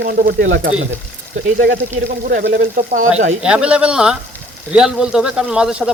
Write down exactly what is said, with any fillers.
সীমান্তবর্তী এলাকা আপনাদের, তো এই জায়গা থেকে এরকম গরু অ্যাভেলেবেল তো পাওয়া যায়? অ্যাভেলেবেল না, রিয়াল বলতে হবে, কারণ মাঝে সাথে